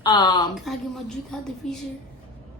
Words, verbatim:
Um, Can I get my drink out the freezer?